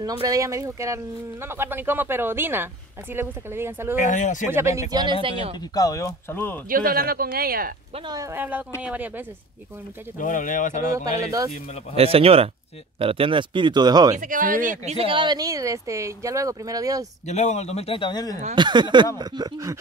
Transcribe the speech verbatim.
El nombre de ella me dijo que era, no me acuerdo ni cómo, pero Dina. Así le gusta que le digan saludos. Eh, sí, muchas bendiciones, señor. Yo, saludos. Yo estoy hablando con ella. Bueno, he hablado con ella varias veces. Y con el muchacho también. Yo hablé, saludos para los dos. ¿Es señora? Sí. Pero tiene espíritu de joven. Dice que va a venir, sí, que dice sí, que va a venir este, ya luego, primero Dios. Ya luego en el dos mil treinta va a venir, dice. Sí,